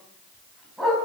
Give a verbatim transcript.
(no speech)